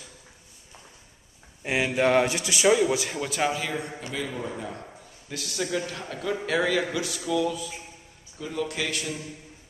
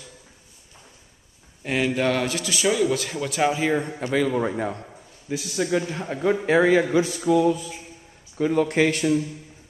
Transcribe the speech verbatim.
And uh, just to show you what's what's out here available right now. This is a good a good area, good schools, good location.